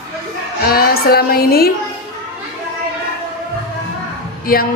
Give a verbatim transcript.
Uh, selama ini yang